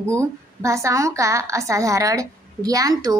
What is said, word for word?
तेलुगु भाषाओं का असाधारण ज्ञान तो